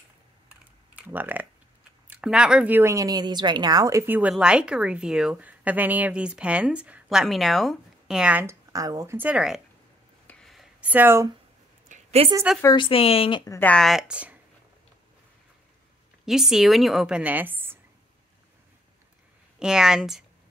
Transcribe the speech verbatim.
Love it. I'm not reviewing any of these right now. If you would like a review of any of these pins, let me know and I will consider it. So this is the first thing that you see when you open this. And